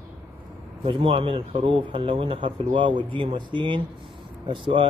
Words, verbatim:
مجموعة من الحروف حنلونها حرف الواو والجيم والسين. السؤال